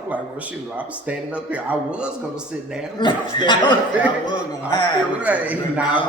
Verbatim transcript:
I'm like, well, shoot, I'm standing up here. I was going to sit down. I'm standing up here. I was going to hide. Right. Now